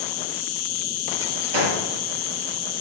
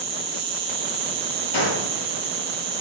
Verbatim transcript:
(no speech)